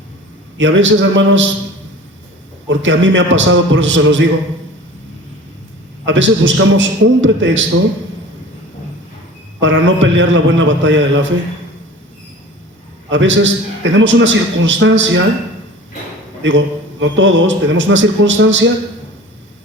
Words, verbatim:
Y a veces, hermanos, porque a mí me ha pasado, por eso se los digo, a veces buscamos un pretexto para no pelear la buena batalla de la fe. A veces tenemos una circunstancia, digo, no todos, tenemos una circunstancia